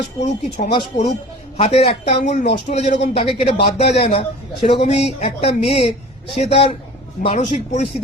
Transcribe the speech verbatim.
পড়ুক কি ছ মাস পড়ুক, হাতের একটা আঙুল নষ্ট হলে যেরকম তাকে কেটে বাদ দেওয়া যায় না, সেরকমই একটা মেয়ে সে তার মানসিক পরিস্থিতি